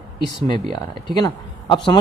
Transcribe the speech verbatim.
इसमें भी आ रहा है, ठीक है ना। अब समझ